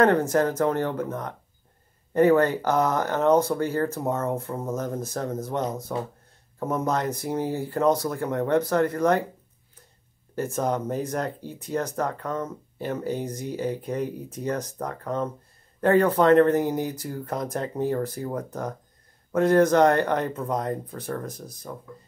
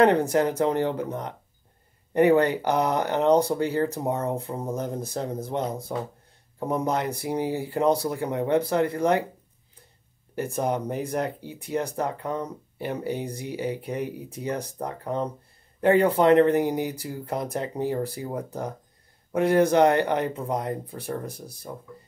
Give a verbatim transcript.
kind of in San Antonio, but not. Anyway, uh, and I'll also be here tomorrow from eleven to seven as well. So come on by and see me. You can also look at my website if you like. It's uh, mazak E T S dot com, M A Z A K E T S dot com. There you'll find everything you need to contact me or see what uh, what it is I, I provide for services. So